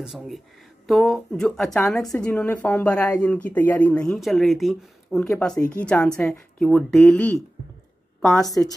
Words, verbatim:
होंगे। तो जो अचानक से जिन्होंने फॉर्म भरा है, जिनकी तैयारी नहीं चल रही थी, उनके पास एक ही चांस है कि वो डेली पाँच से